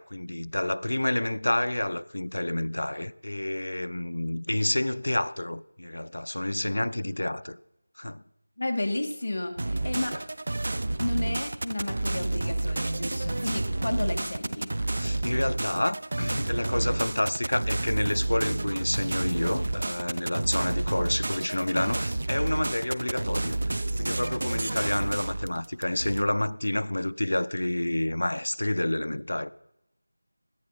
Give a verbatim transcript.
quindi dalla prima elementare alla quinta elementare, e, mm, e insegno teatro in realtà, sono insegnante di teatro. Ma è bellissimo. Eh, ma non è una materia obbligatoria, giusto? Quindi quando la insegni? In realtà la cosa fantastica è che nelle scuole in cui insegno io, eh, nella zona di Corsico vicino a Milano, è una materia obbligatoria. Quindi proprio come l'italiano e la matematica, insegno la mattina come tutti gli altri maestri delle elementari.